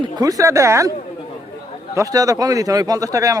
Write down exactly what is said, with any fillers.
খুচরা দেন দশ টাকা তো কমই দিচ্ছেন, ওই পঞ্চাশ টাকায়